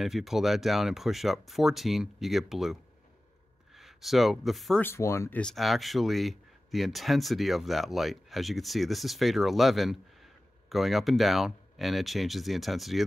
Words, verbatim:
And if you pull that down and push up fourteen, you get blue. So the first one is actually the intensity of that light. As you can see, this is fader eleven going up and down, and it changes the intensity of